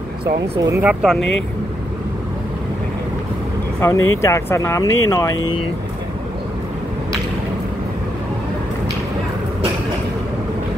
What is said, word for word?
สองศูนย์ครับตอนนี้เอาหนีจากสนามนี่หน่อย